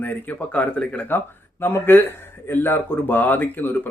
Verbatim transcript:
ആയിരിക്കും. അപ്പോൾ കാര്യത്തിലേക്ക് കിടക്കാം. നമുക്ക് എല്ലാവർക്കും ഒരു ബാധിക്കുന്ന ഒരു